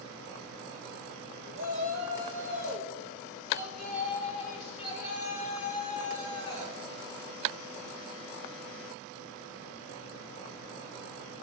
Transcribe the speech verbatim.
(no speech)